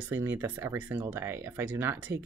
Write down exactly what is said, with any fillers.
I need this every single day. If I do not take